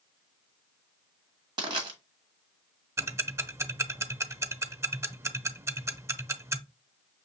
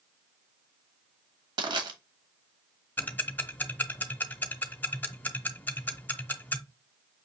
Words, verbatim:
(no speech)